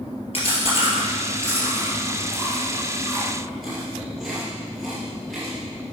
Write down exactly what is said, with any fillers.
(no speech)